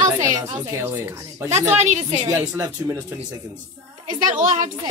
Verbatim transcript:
I'll like say it. I'll okay, say it. Wait. That's all I need to say. Yeah, right? You still have two minutes, twenty seconds. Is that all I have to say?